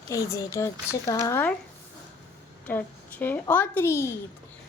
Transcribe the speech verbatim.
এই যে এটা হচ্ছে কার, এটা হচ্ছে অদ্রিত।